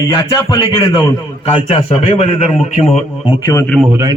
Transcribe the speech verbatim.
याच्या पलीकडे जाऊन कालच्या सभेमध्ये जर मुख्य मुख्यमंत्री महोदय